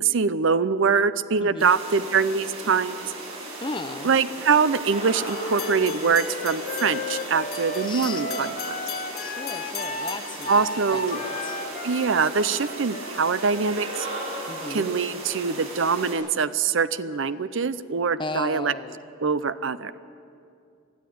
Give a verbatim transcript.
see loan words being adopted during these times, Hmm. like how the English incorporated words from French after the Norman conquest. Sure, sure. That's that's Also, accurate. yeah, the shift in power dynamics Mm-hmm. can lead to the dominance of certain languages or dialects Oh. over other.